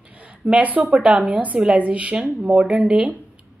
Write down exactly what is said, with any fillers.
Mesopotamia civilization, modern day